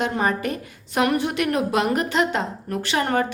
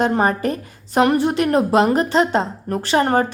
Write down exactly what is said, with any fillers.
માટે સમજૂતીનો ભંગ થતાં નુકસાન વળતર